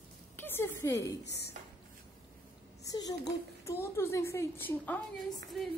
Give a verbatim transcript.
O que você fez? Você jogou todos os enfeitinhos. Ai, a estrela.